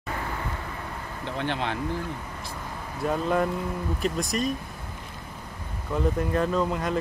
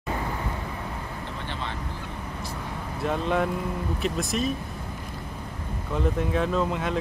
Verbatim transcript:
Dakwanya mana nih? Jalan Bukit Besi, Kuala Terengganu menghala